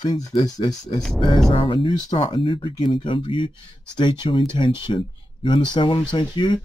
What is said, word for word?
things. There's, there's, there's, there's um, a new start, a new beginning coming for you. State your intention. You understand what I'm saying to you?